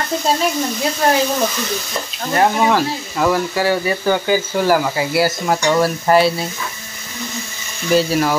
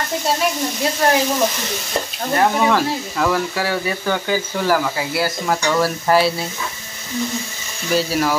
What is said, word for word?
મોહન હવન કરે દેતો કર ચૂલામાં કઈ ગેસ માં તો હવન થાય નહીં બે જનો